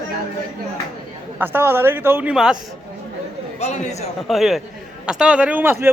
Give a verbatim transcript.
আস্তা বাজারে কি তো উনি মাছ আস্তা বাজারে ও মাছ